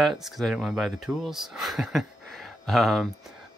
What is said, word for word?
That's because I didn't want to buy the tools. um,